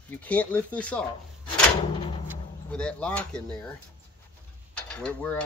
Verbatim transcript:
you can't lift this off with that lock in there. Where, where